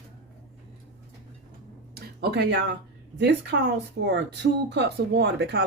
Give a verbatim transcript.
Okay, y'all. This calls for two cups of water because